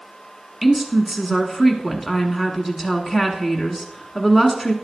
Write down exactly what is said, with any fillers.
Instances are frequent, I am happy to tell cat haters, of illustrious